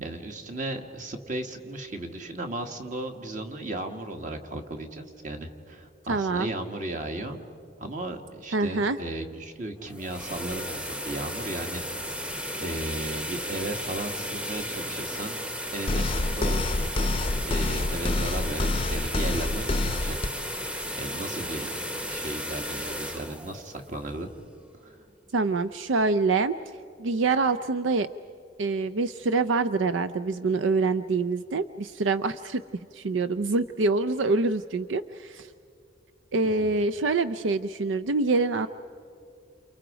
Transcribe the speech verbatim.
Yani üstüne sprey sıkmış gibi düşün ama aslında o, biz onu yağmur olarak algılayacağız. Yani aslında Tamam. yağmur yağıyor ama Hı işte hı. e, güçlü kimyasalları olduğu bir yağmur. Yani e, bir eve falan sızmaya çalışırsan eninde sonunda o e, eve zarar verebilir. Yani bir yerlerden sızabilir. Yani nasıl bir şey derdiniz mesela, nasıl saklanırdın? Tamam. Şöyle bir yer altında e, bir süre vardır herhalde biz bunu öğrendiğimizde. Bir süre vardır diye düşünüyorum. Zınk diye olursa ölürüz çünkü. Hı hı. E, şöyle bir şey düşünürdüm. Yerin